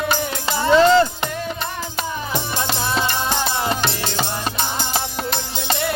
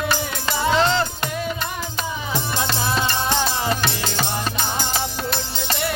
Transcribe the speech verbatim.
(no speech)